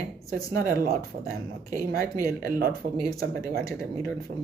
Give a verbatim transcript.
So it's not a lot for them, okay? It might be a, a lot for me if somebody wanted a million from me.